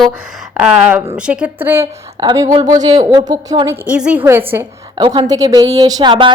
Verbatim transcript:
তো সেক্ষেত্রে আমি বলবো যে ওর পক্ষে অনেক ইজি হয়েছে ওখান থেকে বেরিয়ে এসে আবার